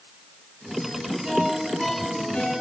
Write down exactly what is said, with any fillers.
(no speech)